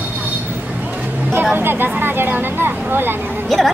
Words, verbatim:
ये उनका घसना जड़ा उन्हें ना वो लाने ये तो